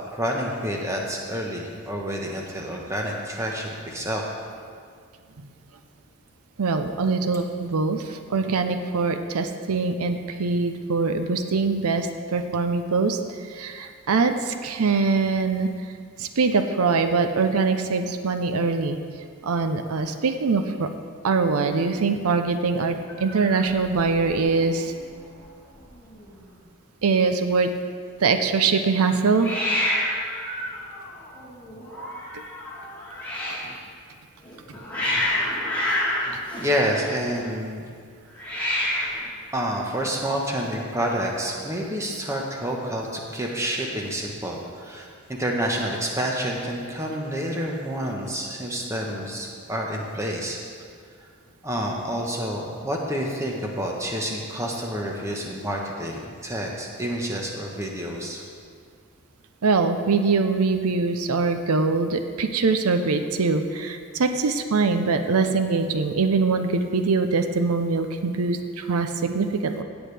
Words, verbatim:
Running paid ads early or waiting until organic traction picks up? Well, a little of both. Organic for testing and paid for boosting best performing posts. Ads can speed up R O I, but organic saves money early. On uh, speaking of R O I, do you think targeting our international buyer is is worth the extra shipping hassle? Yes, and uh, for small trending products, maybe start local to keep shipping simple. International expansion can come later once systems are in place. Uh, also, what do you think about using customer reviews in marketing, text, images, or videos? Well, video reviews are gold. Pictures are great too. Text is fine, but less engaging. Even one good video testimonial can boost trust significantly.